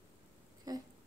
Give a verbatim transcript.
Okay.